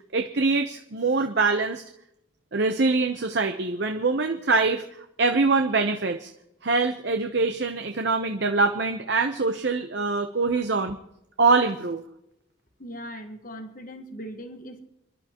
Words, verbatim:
It creates more balanced, resilient society. When women thrive, everyone benefits. Health, education, economic development, and social uh, cohesion all improve. Yeah, and confidence building is